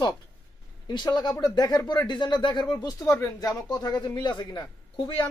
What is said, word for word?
soft ইনশাআল্লাহ কাপড়টা দেখার পরে ডিজাইনটা দেখার পর বুঝতে পারবেন যে আমার কথা কাছে মিল আছে কিনা খুবই